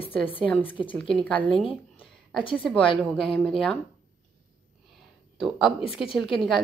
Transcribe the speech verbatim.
इस तरह से हम इसके छिलके निकाल लेंगे। अच्छे से बॉयल हो गए हैं मेरे आम, तो अब इसके छिलके निकाल